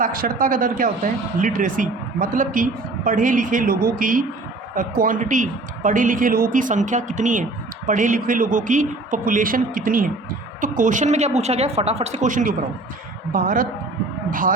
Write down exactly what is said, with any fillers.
साक्षरता का दर क्या होता है? लिटरेसी, मतलब कि पढ़े लिखे लोगों की क्वांटिटी, पढ़े लिखे लोगों की संख्या कितनी है, पढ़े लिखे लोगों की पॉपुलेशन कितनी है। तो क्वेश्चन में क्या पूछा गया, फटाफट से क्वेश्चन के ऊपर आओ। भारत भारत